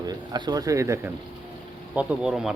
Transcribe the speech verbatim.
আশেপাশে এই দেখেন কত বড় মাঠ।